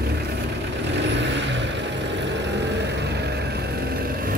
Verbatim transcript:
(no speech)